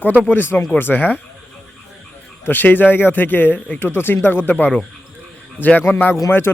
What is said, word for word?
কত পরিশ্রম করছে, হ্যাঁ? তো সেই জায়গা থেকে একটু তো চিন্তা করতে পারো যে এখন না ঘুমায়